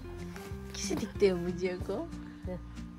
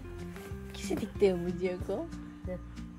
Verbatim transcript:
कैसे दिखते हो मुझे को?